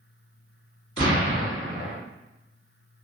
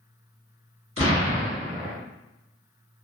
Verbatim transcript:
(no speech)